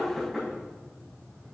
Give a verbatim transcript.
(no speech)